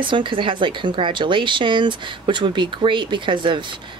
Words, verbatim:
this one because it has like congratulations, which would be great because of